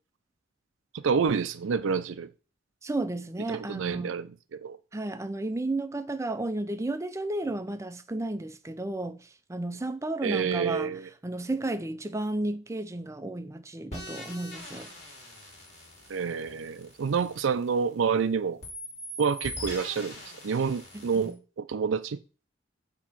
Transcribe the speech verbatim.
方多いですもんね、ブラジル。そうですね。見たことないんでああの、るんですけど。はい、あの移民の方が多いので、リオデジャネイロはまだ少ないんですけど、あのサンパウロなんかはえあの世界で一番日系人が多い街だと思います。ー、えー、直子さんの周りにもは結構いらっしゃるんですか？日本のお友達